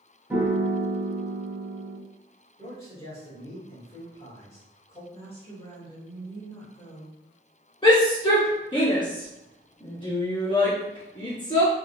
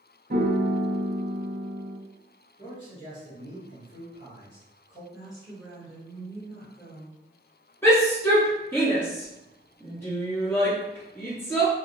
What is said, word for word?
George suggested meat and fruit pies. Called Master Brandon, you need not go. Mister Penis, do you like pizza?